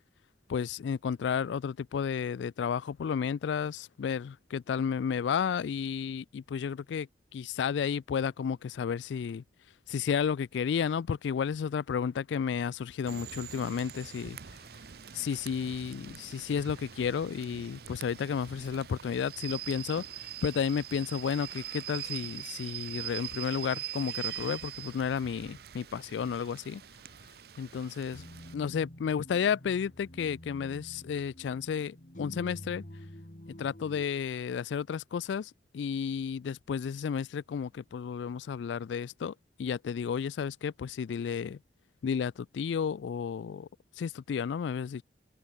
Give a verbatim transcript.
pues encontrar otro tipo de, de trabajo por lo mientras, ver qué tal me, me va y, y pues yo creo que quizá de ahí pueda como que saber si, si, sí era lo que quería, ¿no? Porque igual es otra pregunta que me ha surgido mucho últimamente, si, si, si, si, si es lo que quiero y pues ahorita que me ofreces la oportunidad sí lo pienso, pero también me pienso, bueno, ¿qué, qué tal si, si re- en primer lugar como que reprobé porque pues no era mi, mi pasión o algo así? Entonces, no sé, me gustaría pedirte que, que me des eh, chance un semestre, eh, trato de, de hacer otras cosas y después de ese semestre como que pues volvemos a hablar de esto y ya te digo, oye, ¿sabes qué? Pues sí, dile, dile a tu tío o... Sí, es tu tío, ¿no? Me habías dicho.